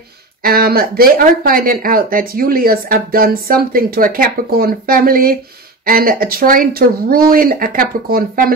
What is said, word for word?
Um, they are finding out that Julius have done something to a Capricorn family and trying to ruin a Capricorn family.